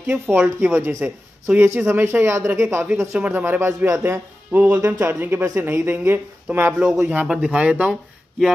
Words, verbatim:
के फॉल्ट की वजह से। सो ये चीज़ हमेशा याद रखें। काफ़ी कस्टमर्स हमारे पास भी आते हैं, वो बोलते हैं हम चार्जिंग के पैसे नहीं देंगे। तो मैं आप लोगों को यहाँ पर दिखा देता हूँ